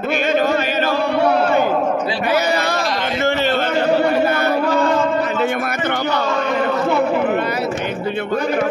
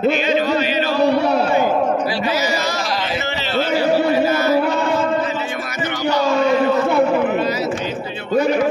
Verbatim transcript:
Ayan o, ayan o. Ayan yung mga tropa. Alright, ayan yung mga tropa.